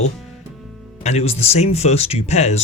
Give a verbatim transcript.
and it was the same first two pairs